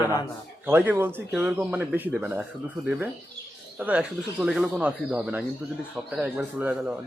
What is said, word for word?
না সবাইকে বলছি কেউ এরকম মানে বেশি দেবে না, একশো দুশো দেবে, তাহলে একশো দুশো চলে গেলেও কোনো অসুবিধা হবে না, কিন্তু যদি সব টাকা একবার চলে যায় তাহলে